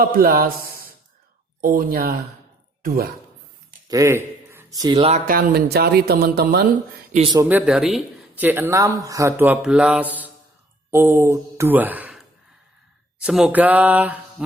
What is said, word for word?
belas, O-nya dua. Oke, silakan mencari teman-teman isomer dari C enam H dua belas O dua. Semoga